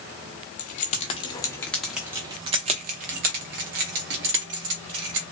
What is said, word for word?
(no speech)